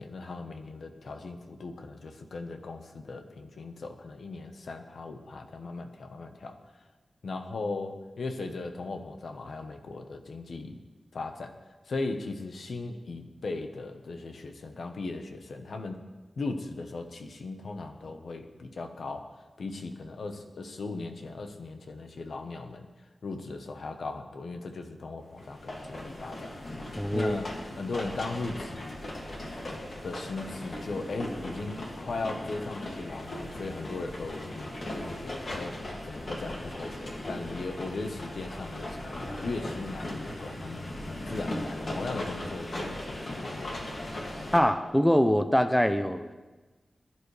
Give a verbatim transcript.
那他们每年的调薪幅度可能就是跟着公司的平均走，可能一年三趴五趴这样慢慢调慢慢调。然后因为随着通货膨胀嘛，还有美国的经济发展，所以其实新一辈的这些学生，刚毕业的学生，他们入职的时候起薪通常都会比较高，比起可能二十十五年前、二十年前那些老鸟们入职的时候还要高很多，因为这就是通货膨胀跟经济发展。那很多人刚入职的薪资就哎、欸、已经快要追上这些老鸟，所以很多人都已经都这样子投钱，但也我觉得时间上越轻难自然而然同样的工作啊。不过我大概有